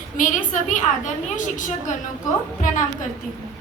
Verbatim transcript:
मेरे सभी आदरणीय शिक्षक गणों को प्रणाम करती हूँ।